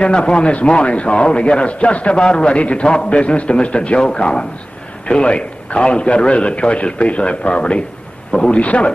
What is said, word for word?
Enough on this morning's haul to get us just about ready to talk business to Mister Joe Collins. Too late. Collins got rid of the choicest piece of that property. Well, who'd he sell it